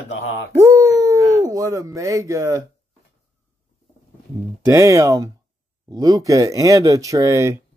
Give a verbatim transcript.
The Hawks. Woo! Congrats. What a mega. Damn. Luka and a Trey.